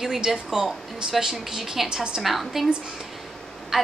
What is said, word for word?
really difficult, especially because you can't test them out and things.